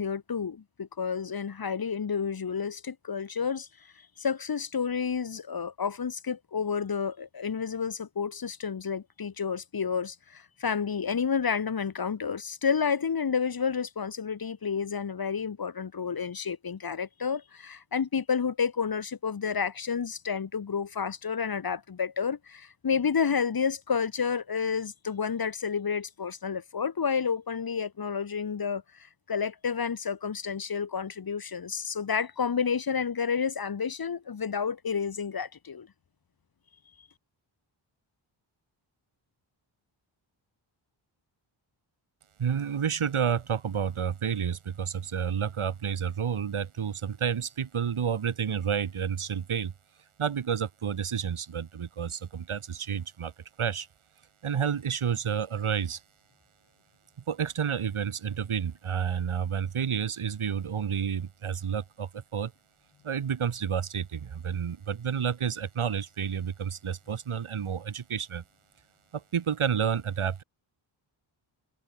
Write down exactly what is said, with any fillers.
here too, because in highly individualistic cultures, success stories uh, often skip over the invisible support systems like teachers, peers, family, and even random encounters. Still, I think individual responsibility plays a very important role in shaping character, and people who take ownership of their actions tend to grow faster and adapt better. Maybe the healthiest culture is the one that celebrates personal effort while openly acknowledging the collective and circumstantial contributions. So that combination encourages ambition without erasing gratitude. Mm, we should uh, talk about uh, failures because of, uh, luck uh, plays a role that too. Sometimes people do everything right and still fail, not because of poor decisions, but because circumstances change, market crash, and health issues uh, arise. For external events intervene, and uh, when failures is viewed only as luck of effort, uh, it becomes devastating. When, but when luck is acknowledged, failure becomes less personal and more educational. Uh, people can learn, adapt,